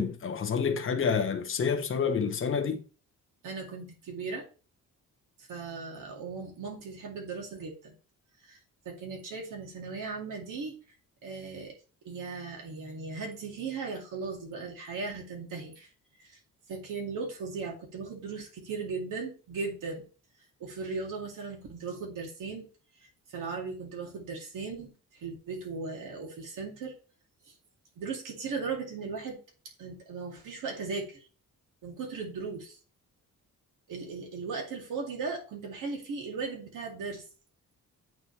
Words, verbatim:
او حصل لك حاجة نفسية بسبب السنة دي؟ انا كنت الكبيره، ف ومامتي بتحب الدراسه جدا، فكانت شايفه ان ثانويه عامه دي آه، يا يعني يا هدي فيها يا خلاص بقى الحياه هتنتهي. فكان لود فظيع، كنت باخد دروس كتير جدا جدا. وفي الرياضه مثلا كنت باخد درسين، في العربي كنت باخد درسين في البيت و- وفي السنتر. دروس كتير لدرجه ان الواحد ما فيش وقت اذاكر من كتر الدروس. ال ال الوقت الفاضي ده كنت بحل فيه الواجب بتاع الدرس.